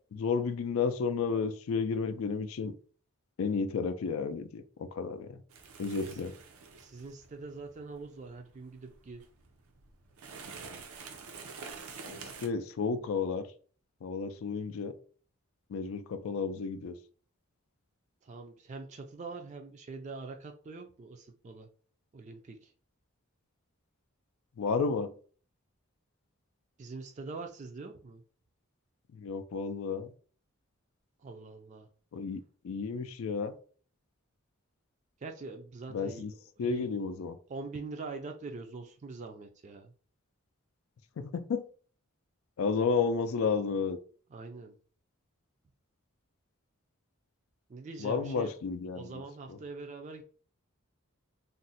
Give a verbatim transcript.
Zor bir günden sonra böyle suya girmek benim için en iyi terapi ya, öyle diyeyim. O kadar yani. Özetle. Sizin sitede zaten havuz var. Her gün gidip gir. Ve soğuk havalar. Havalar soğuyunca mecbur kapalı havuza gidiyoruz. Tamam. Hem çatıda var hem şeyde ara katta yok mu ısıtmalı? Olimpik. Var mı? Bizim sitede var, sizde yok mu? Yok vallahi. Allah Allah. O iyi- iyiymiş ya. Gerçi Ben zaten sizin siteye geleyim o zaman. on bin lira aidat veriyoruz. Olsun bir zahmet ya. O zaman olması lazım, evet. Aynen. Ne Var diyeceğim mı şey? başka ilgi O yani zaman dostum? haftaya beraber